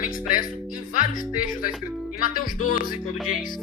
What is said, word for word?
expresso em vários textos da Escritura. Em Mateus doze, quando diz: